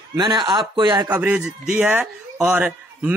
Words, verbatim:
मैंने आपको यह कवरेज दी है और